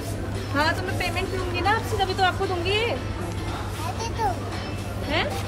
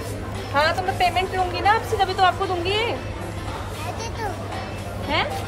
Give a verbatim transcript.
हाँ तो मैं पेमेंट लूंगी ना आपसे, तभी तो आपको दूंगी ये। तो हैं?